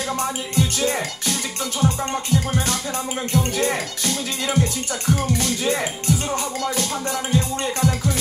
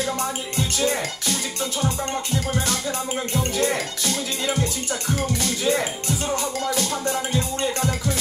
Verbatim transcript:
내가 만일 일제 시직던 천억 꽉 막히게 굴면 앞에 남은 건 경제 식민지 이런 게 진짜 큰 문제 스스로 하고 말고 판단하는 게 우리의 가장 큰